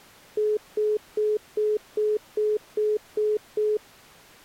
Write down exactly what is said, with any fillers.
(no speech)